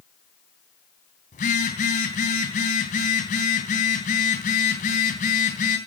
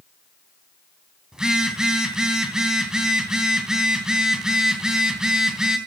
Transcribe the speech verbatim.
(no speech)